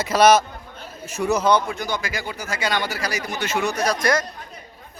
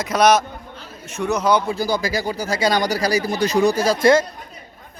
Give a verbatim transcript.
খেলা শুরু হওয়া পর্যন্ত অপেক্ষা করতে থাকেন। আমাদের খেলা ইতিমধ্যে শুরু হতে যাচ্ছে।